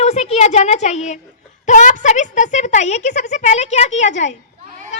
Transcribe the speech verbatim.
उसे किया जाना चाहिए। तो आप सभी सदस्य बताइए कि सबसे पहले क्या किया जाए।